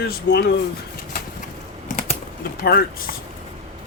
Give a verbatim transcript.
Here's one of the parts